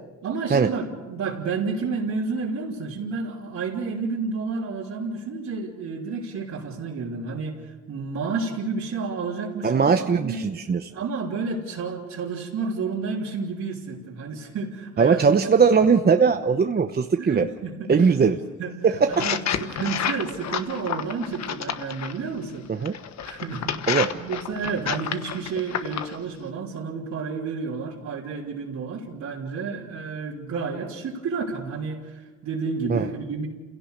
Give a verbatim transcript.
Ama Yani şimdi bak, bak bendeki me- mevzu ne biliyor musun? Şimdi ben ayda elli bin dolar alacağımı düşününce e, direkt şey kafasına girdim. Hani maaş gibi bir şey al- yani alacakmışım maaş gibi bir ama şey düşünüyorsun. ama böyle ça- çalışmak zorundaymışım gibi hissettim. Hani Ama hayatımda çalışmadan alıyorsun aga. Olur mu? Fıstık gibi. En güzeli. ama sıkıntı sıkıntı oradan çıktı bende biliyor musun? Hı hı. Tabii. Yoksa evet hani hiçbir şey e, çalışmadan sana bu parayı veriyorlar. Ayda elli bin dolar. Bence e, gayet şık bir rakam. Hani dediğin gibi Hı.